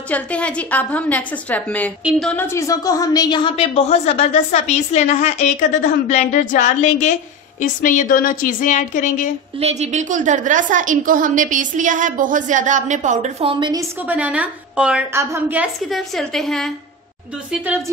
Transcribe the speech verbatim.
चलते हैं जी अब हम नेक्स्ट स्टेप में। इन दोनों चीजों को हमने यहाँ पे बहुत जबरदस्त सा पीस लेना है। एक अदद हम ब्लेंडर जार लेंगे, इसमें ये दोनों चीजें ऐड करेंगे। ले जी बिल्कुल दरदरा सा इनको हमने पीस लिया है, बहुत ज्यादा आपने पाउडर फॉर्म में नहीं इसको बनाना। और अब हम गैस की तरफ चलते हैं। दूसरी तरफ